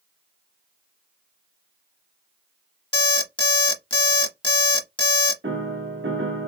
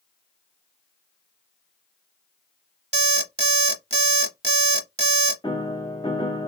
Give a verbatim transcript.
(no speech)